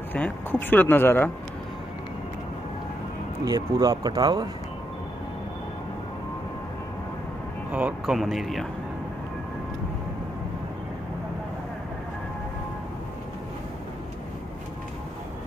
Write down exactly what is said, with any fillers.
हैं खूबसूरत नज़ारा। ये पूरा आपका टावर और कॉमन एरिया।